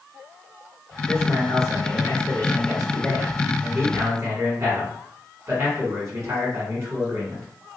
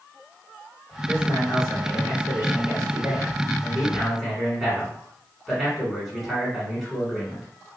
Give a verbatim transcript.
This man also made an expedition against Judea, and beat Alexander in battle, but afterwards retired by mutual agreement.